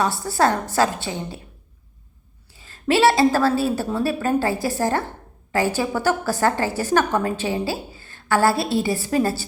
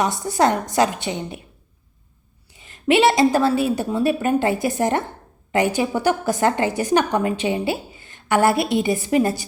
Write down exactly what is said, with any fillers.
సాస్తో serve serve చేయండి. మీలో ఎంతమంది ఇంతకుముందు ఎప్పుడైనా ట్రై చేశారా? ట్రై చేయకపోతే ఒక్కసారి ట్రై చేసి నాకు కామెంట్ చేయండి. అలాగే ఈ రెసిపీ నచ్చితే